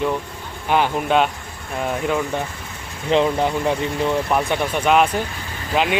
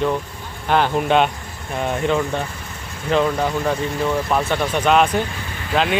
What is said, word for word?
जो হ্যাঁ Honda hero Honda hero Honda Honda rhino Pulsar টালসার যা আছে রানিং